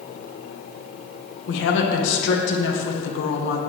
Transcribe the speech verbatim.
We haven't been strict enough with the Girl Month